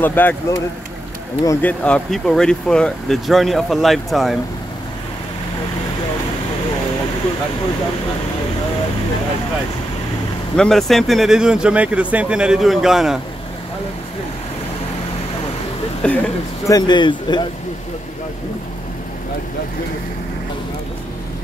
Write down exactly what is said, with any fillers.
The bags loaded, and we're gonna get our people ready for the journey of a lifetime. Remember the same thing that they do in Jamaica, the same thing that they do in Ghana. Ten days.